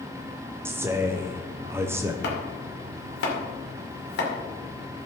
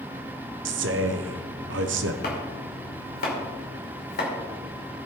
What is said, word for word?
Say, I said.